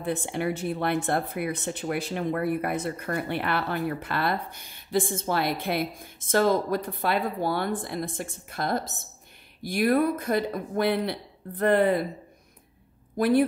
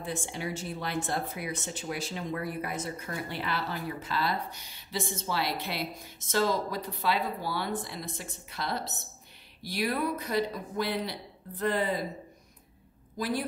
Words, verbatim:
this energy lines up for your situation and where you guys are currently at on your path. This is why, okay? So with the Five of Wands and the Six of Cups, you could, when the, when you